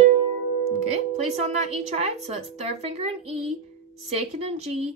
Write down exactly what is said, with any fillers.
Okay, place on that E triad. So that's third finger in E, second in G,